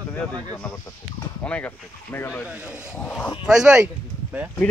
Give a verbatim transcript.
অনেক আছে মেঘালয়। ফাইজ ভাই